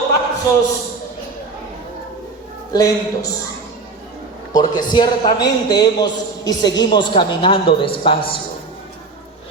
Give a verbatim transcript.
pasos lentos, porque ciertamente hemos y seguimos caminando despacio.